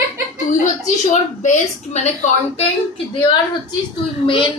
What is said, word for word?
তুই হচ্ছিস ওর বেস্ট মানে কন্টেন্ট দেওয়ার হচ্ছিস তুই মেন